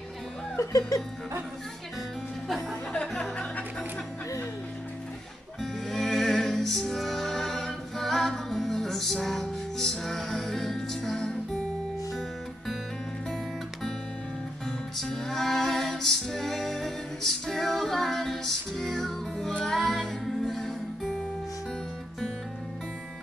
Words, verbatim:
There's a pub on the south side of town. Time stands still while it's still white.